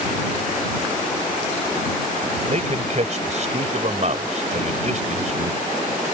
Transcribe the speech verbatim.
They can catch the streak of a mouse at a distance with